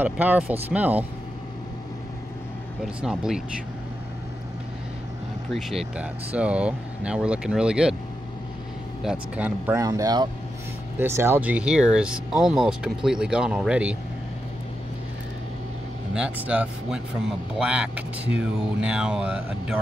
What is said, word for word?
got a powerful smell, but it's not bleach. I appreciate that. So now we're looking really good. That's kind of browned out. This algae here is almost completely gone already. And that stuff went from a black to now a, a dark